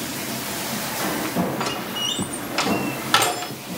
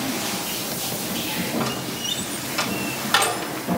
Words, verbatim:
(no speech)